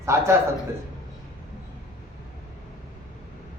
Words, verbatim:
સાચા શબ્દ છે.